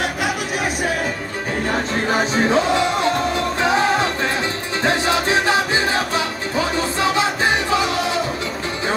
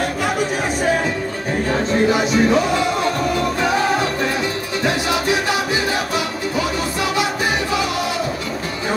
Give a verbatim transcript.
Pecado de encher, em Jandira girou o café. Deixa a vida me levar, onde o samba tem valor.